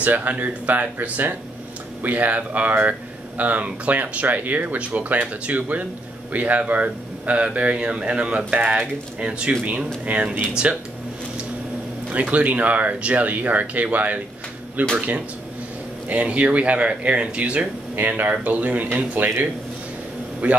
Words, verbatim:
It's one hundred five percent. We have our um, clamps right here, which we'll clamp the tube with. We have our uh, barium enema bag and tubing and the tip, including our jelly, our K Y lubricant. And here we have our air infuser and our balloon inflator.